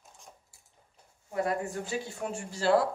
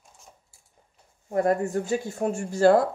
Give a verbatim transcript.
Voilà, des objets qui font du bien.